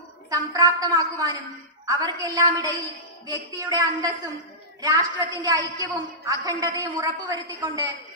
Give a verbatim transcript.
സംപ്രാപ്തമാക്കുവാനും അവർക്കെല്ലാം ഇടയിൽ വ്യക്തിയുടെ അന്തസ്സും രാഷ്ട്രത്തിന്റെ ഐക്യവും അഖണ്ഡതയും ഉറപ്പുവരുത്തിക്കൊണ്ട്